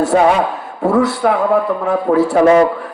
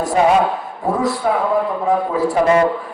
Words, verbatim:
পুরুষরা হবা তোমরা পরিচালক,